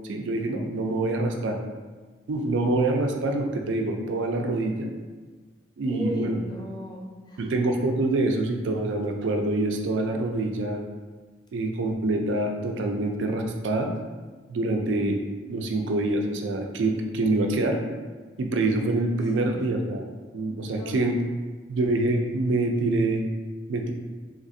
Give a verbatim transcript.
Sí, yo dije, no, no me voy a raspar, no me voy a raspar lo que te digo, toda la rodilla. Y Uy, bueno, no. yo tengo fotos de esos y todo, o sea, me acuerdo, y es toda la rodilla eh, completa, totalmente raspada durante los cinco días, o sea, ¿quién, quién iba a quedar? Y preciso fue en el primer día, o sea, o sea, que yo dije, me tiré, me